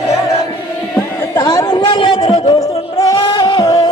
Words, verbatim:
దారుల్లో ఎదురు చూస్తుండ్రో